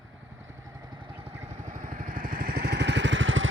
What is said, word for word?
(no speech)